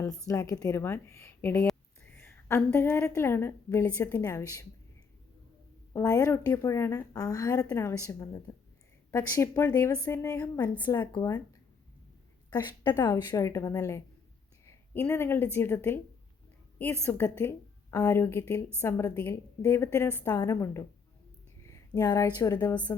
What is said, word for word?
മനസ്സിലാക്കി തരുവാൻ ഇടയ അന്ധകാരത്തിലാണ് വെളിച്ചത്തിൻ്റെ ആവശ്യം. വയറൊട്ടിയപ്പോഴാണ് ആഹാരത്തിന് ആവശ്യം വന്നത്. പക്ഷെ ഇപ്പോൾ ദൈവസ്നേഹം മനസ്സിലാക്കുവാൻ കഷ്ടത ആവശ്യമായിട്ട് വന്നല്ലേ? ഇന്ന് നിങ്ങളുടെ ജീവിതത്തിൽ ഈ സുഖത്തിൽ, ആരോഗ്യത്തിൽ, സമൃദ്ധിയിൽ ദൈവത്തിന് സ്ഥാനമുണ്ടോ? ഞായറാഴ്ച ഒരു ദിവസം